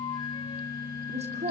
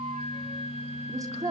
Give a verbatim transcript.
was